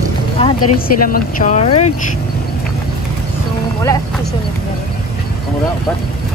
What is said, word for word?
Ah, dari sila mag-charge. So, wala sa susunod na rin. Wala, upat?